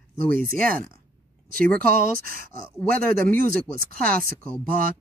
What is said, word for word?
Louisiana. She recalls uh, whether the music was classical, Bach,